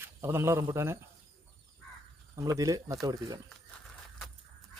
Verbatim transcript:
അപ്പോൾ നമ്മൾ റംബൂട്ടാനെ നമ്മളിതിൽ നട്ടുപിടിപ്പിക്കണം.